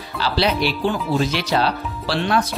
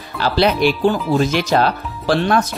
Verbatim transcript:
आपल्या एकूण ऊर्जेच्या पन्नास